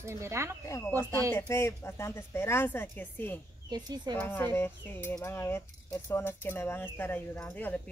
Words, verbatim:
en verano. Tengo porque bastante fe, bastante esperanza que sí. Que sí se van va a hacer. A ver, sí, van a haber personas que me van a estar ayudando. Yo le pido